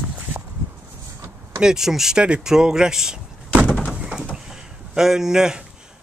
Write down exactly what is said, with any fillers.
made some steady progress, and uh,